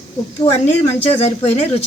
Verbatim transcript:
ఉప్పు అన్నీ మంచిగా సరిపోయినాయి. రుచి